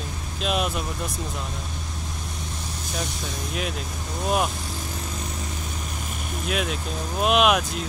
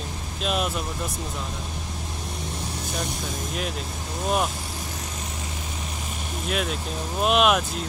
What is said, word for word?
क्या ज़बरदस्त नज़ारा है, चेक करें। ये देखें, वाह, ये देखें, वाह जी